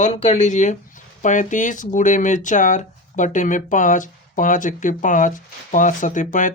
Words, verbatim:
Solve कर लीजिए। पैंतीस गुणे में चार बटे में पाँच, पाँच इक्के पाँच, पाँच सते पैंतीस।